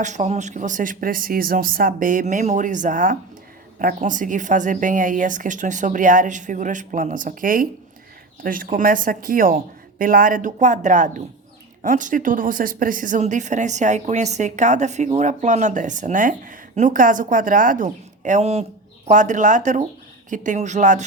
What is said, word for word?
as fórmulas que vocês precisam saber, memorizar, para conseguir fazer bem aí as questões sobre áreas de figuras planas, ok? Então, a gente começa aqui, ó, pela área do quadrado. Antes de tudo, vocês precisam diferenciar e conhecer cada figura plana dessa, né? No caso, o quadrado é um quadrilátero que tem os lados